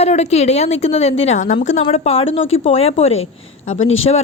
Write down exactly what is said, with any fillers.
ആരോടൊക്കെ ഇടയാൻ നിൽക്കുന്നത് എന്തിനാ? നമുക്ക് നമ്മുടെ പാട് നോക്കി പോയാൽ പോരെ? അപ്പം നിഷ